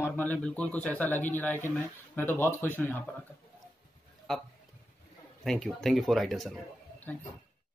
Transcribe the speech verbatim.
Normal है, बिल्कुल कुछ ऐसा लग ही नहीं रहा है कि मैं मैं तो बहुत खुश हूँ यहाँ पर आकर। आप thank you thank you for idea sir. Thank you.